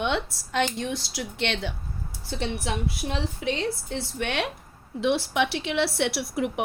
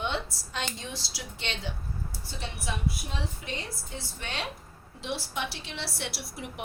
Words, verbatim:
words are used together. So conjunctional phrase is where those particular set of group of